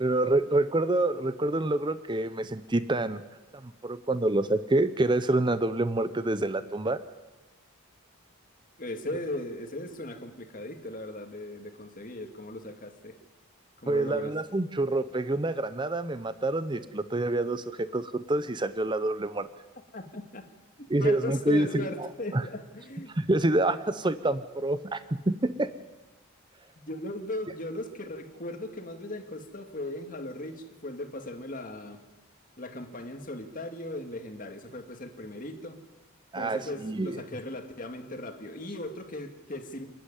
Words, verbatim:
Pero re- recuerdo, recuerdo un logro que me sentí tan, tan pro cuando lo saqué, que era hacer una doble muerte desde la tumba. Ese, ese suena complicadito, la verdad, de, de conseguir. ¿Cómo lo sacaste? ¿Cómo lo Pues la verdad fue lograste? un churro, pegué una granada, me mataron y explotó y había dos sujetos juntos y salió la doble muerte. Y se Me los gusta metí y de así, suerte. y así de, ah, soy tan pro. Yo los, do- yo los que recuerdo que más me hayan costado fue en Halo Reach, fue el de pasarme la, la campaña en solitario, en legendario, ese fue pues el primerito, que Ah, ese pues lo sí. saqué relativamente rápido. Y otro que, que sí